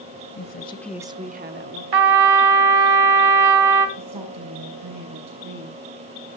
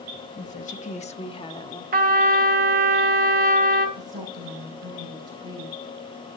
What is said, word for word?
In such a case, we have something unable to read.